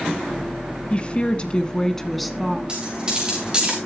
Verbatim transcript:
He feared to give way to his thought.